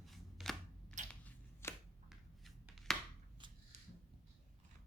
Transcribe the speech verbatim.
(no speech)